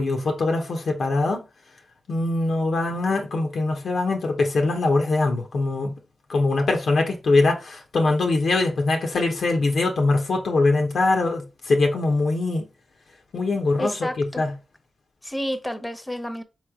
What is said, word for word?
y un fotógrafo separado, no van a, como que no se van a entorpecer las labores de ambos, como, como una persona que estuviera tomando video y después tenga que salirse del video, tomar foto, volver a entrar, o- sería como muy, muy engorroso Exacto. quizás. Sí, tal vez es la misma.